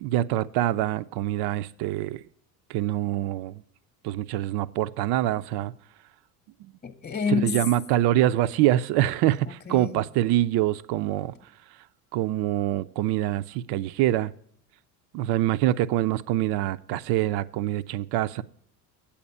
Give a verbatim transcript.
ya tratada, comida este que no, pues muchas veces no aporta nada, o sea, se En, les llama s- calorías vacías, ok, como pastelillos, como, como comida así callejera. O sea, me imagino que comes más comida casera, comida hecha en casa.